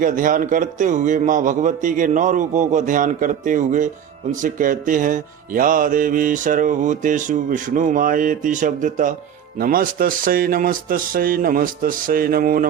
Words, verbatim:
का ध्यान करते हुए माँ भगवती के नौ रूपों को ध्यान करते हुए उनसे कहते हैं, या देवी सर्वभूतेषु विष्णु मायेति शब्दता, नमस्तस्यै नमस्तस्यै नमस्तस्यै नमो नमः।